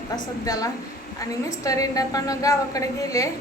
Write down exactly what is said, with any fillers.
आता सध्याला. आणि मिस्टर इंडा पण गावाकडे गेले